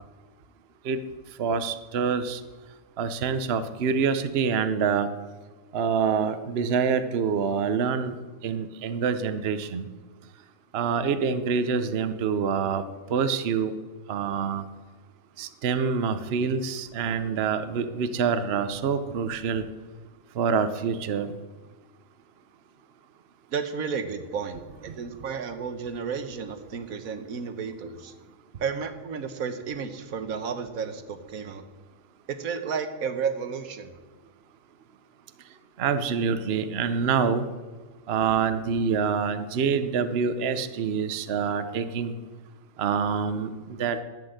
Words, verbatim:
It fosters a sense of curiosity and uh, uh, desire to uh, learn in younger generation. Uh, it encourages them to uh, pursue uh, STEM uh, fields and uh, whi- which are uh, so crucial for our future. That's really a good point. It inspired a whole generation of thinkers and innovators. I remember when the first image from the Hubble telescope came out. It felt like a revolution. Absolutely, and now uh, the uh, J W S T is uh, taking um, that